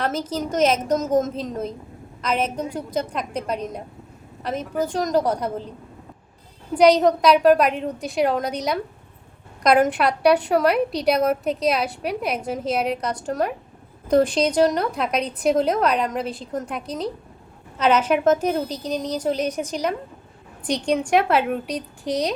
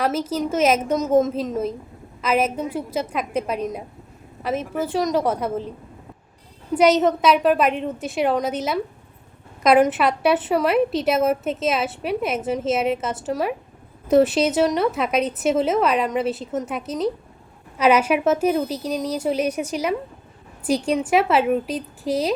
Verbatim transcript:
আমি কিন্তু একদম গম্ভীর নই আর একদম চুপচাপ থাকতে পারি না, আমি প্রচণ্ড কথা বলি। যাই হোক, তারপর বাড়ির উদ্দেশ্যে রওনা দিলাম, কারণ সাতটার সময় টিটাগড় থেকে আসবেন একজন হেয়ারের কাস্টমার, তো সেই জন্য থাকার ইচ্ছে হলেও আর আমরা বেশিক্ষণ থাকিনি। আর আসার পথে রুটি কিনে নিয়ে চলে এসেছিলাম, চিকেন চাপ আর রুটি খেয়ে